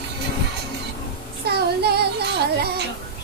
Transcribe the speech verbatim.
So la la la.